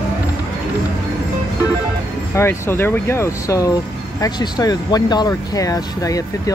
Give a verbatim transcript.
All right, so there we go. So I actually started with one dollar cash, and I had fifty